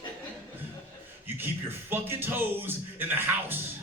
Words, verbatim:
You keep your fucking toes in the house.